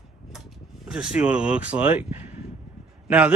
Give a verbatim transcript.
Just see what it looks like. Now